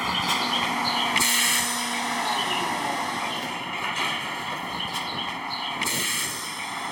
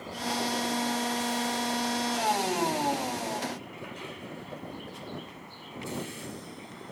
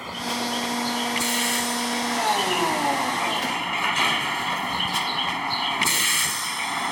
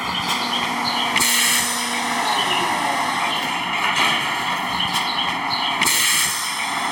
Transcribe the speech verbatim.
(no speech)